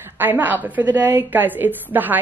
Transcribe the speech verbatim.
I'm outfit for the day, guys, it's the high